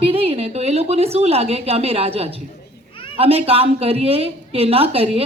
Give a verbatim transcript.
આપી દઈએ ને તો એ લોકોને શું લાગે કે અમે રાજા છીએ, અમે કામ કરીએ કે ન કરીએ